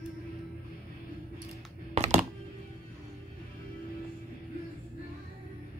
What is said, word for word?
(no speech)